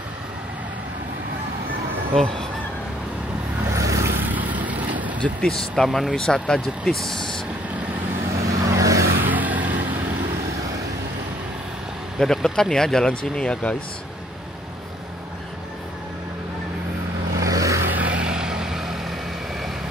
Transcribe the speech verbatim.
Oh, Jetis, Taman Wisata Jetis. Gak deg-degan ya jalan sini ya guys.